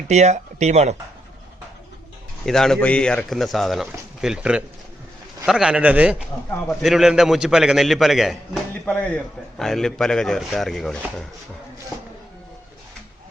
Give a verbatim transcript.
കിട്ടിയ ടീമാണ്. ഇതാണ് പോയി ഇറക്കുന്ന സാധനം, ഫിൽറ്റർ. എത്ര കാനുണ്ടത്? ഇതിനുള്ളിൽ എന്താ മുച്ചിപ്പലക, നെല്ലിപ്പലക നെല്ലിപ്പലക ചേർത്ത് നെല്ലിപ്പലക ചേർത്ത് ഇറക്കിക്കോളെ.